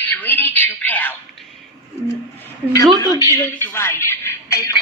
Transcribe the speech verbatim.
It's ready to pair. The Bluetooth device is